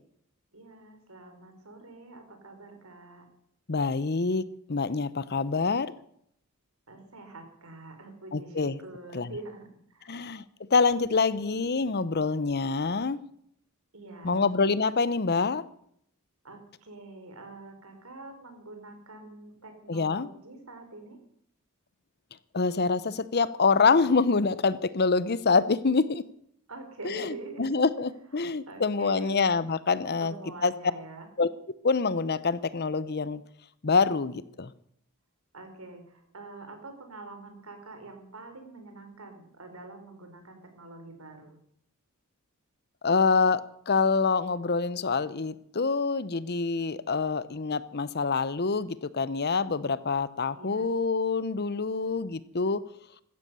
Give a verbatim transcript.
Iya, selamat sore. Apa kabar, Kak? Baik, Mbaknya apa kabar? Eee, sehat, Kak. Puji Oke, syukur. syukurlah. Iya. Kita lanjut lagi ngobrolnya. Mau Iya. ngobrolin apa ini, Mbak? Oke, eee, Kakak menggunakan Iya? teknologi saat ini? Eee, saya rasa setiap orang menggunakan teknologi saat ini. Oke. Oke. Semuanya, bahkan, eee, kita Semuanya sekarang ya. pun menggunakan teknologi yang baru gitu. Oke, eee, apa pengalaman Kakak yang paling menyenangkan, eee, dalam menggunakan teknologi baru? Eee, kalau ngobrolin soal itu jadi, eee, ingat masa lalu gitu kan ya, beberapa Iya. tahun dulu gitu.